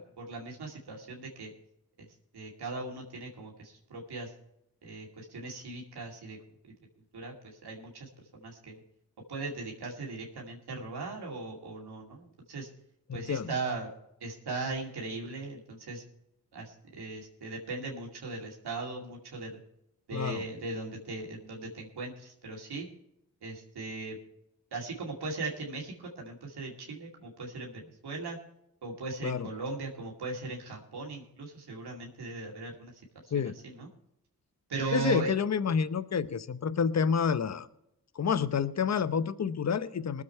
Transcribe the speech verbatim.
por la misma situación de que este, cada uno tiene como que sus propias eh, cuestiones cívicas y de, cu- y de cultura, pues hay muchas personas que o pueden dedicarse directamente a robar o, o no, ¿no? Entonces, pues sí Entiendo. está, está increíble. Entonces, as- este, depende mucho del estado, mucho del, Claro. de, de donde te, donde te encuentres, pero sí, este, así como puede ser aquí en México, también puede ser en Chile, como puede ser en Venezuela, como puede ser en Claro. Colombia, como puede ser en Japón, incluso seguramente debe de haber alguna situación Sí. así, ¿no? Sí, sí, es Pero, que eh, yo me imagino que, que siempre está el tema de la, ¿cómo eso? Está el tema de la pauta cultural y también